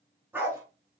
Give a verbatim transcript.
(no speech)